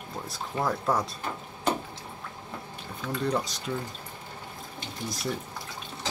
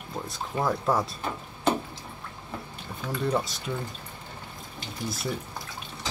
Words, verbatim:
but it's quite bad. If I undo that screw, you can see